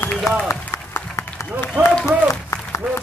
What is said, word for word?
Nosotros